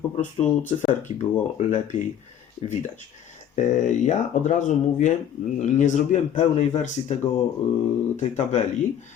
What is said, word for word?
po prostu cyferki było lepiej widać. Ja od razu mówię, nie zrobiłem pełnej wersji tego, tej tabeli,